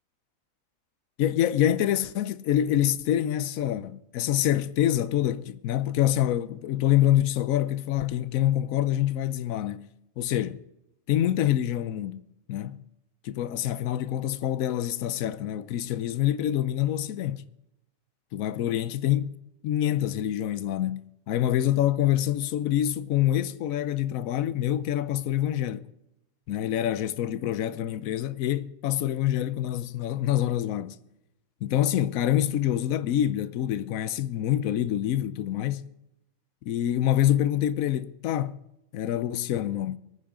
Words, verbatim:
E, e é e é interessante ele- eles terem essa, essa certeza toda, que, né? Porque assim, ó, eu, eu tô lembrando disso agora, porque tu fala, ah, quem, quem não concorda a gente vai dizimar, né? Ou seja, tem muita religião no mundo, né? Tipo, assim, afinal de contas, qual delas está certa, né? O cristianismo, ele predomina no Ocidente. Tu vai para o Oriente e tem quinhentas religiões lá, né? Aí uma vez eu estava conversando sobre isso com um ex-colega de trabalho meu que era pastor evangélico, né? Ele era gestor de projeto da minha empresa e pastor evangélico nas, nas, nas horas vagas. Então, assim, o cara é um estudioso da Bíblia, tudo, ele conhece muito ali do livro e tudo mais. E uma vez eu perguntei para ele, tá, era Luciano o nome.